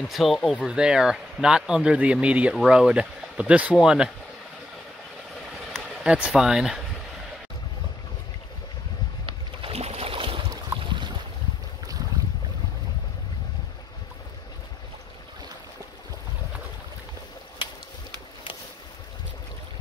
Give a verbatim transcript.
until over there, not under the immediate road. But this one, that's fine.